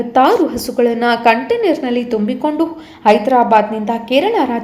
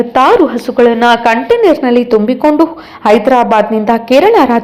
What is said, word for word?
ಹತ್ತಾರು ಹಸುಗಳನ್ನು ಕಂಟೈನರ್ನಲ್ಲಿ ತುಂಬಿಕೊಂಡು ಹೈದರಾಬಾದ್ನಿಂದ ಕೇರಳ